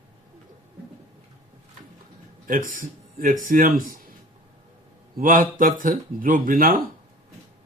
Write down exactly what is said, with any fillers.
axioms वह तथ्य जो बिना